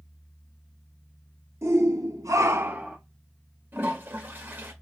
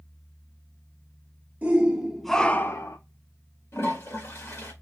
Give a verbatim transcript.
Ooh, ha!